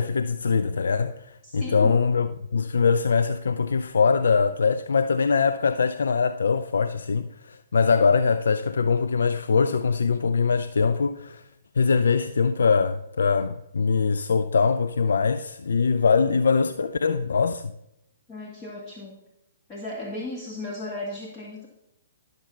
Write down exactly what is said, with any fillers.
fica destruída, tá ligado? Então, Sim. meu, nos primeiros semestres eu fiquei um pouquinho fora da Atlética, mas também na época a Atlética não era tão forte assim. Mas agora que a Atlética pegou um pouquinho mais de força, eu consegui um pouquinho mais de tempo, reservei esse tempo pra, pra me soltar um pouquinho mais e, vale, e valeu super a pena. Nossa, Ai, que ótimo. Mas é, é bem isso, os meus horários de treino.